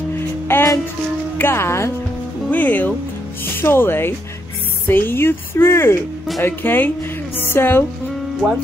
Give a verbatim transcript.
and God will surely see you through, okay? So once